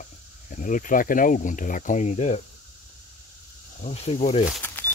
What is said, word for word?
And it looks like an old one till I clean it up. Let's see what else.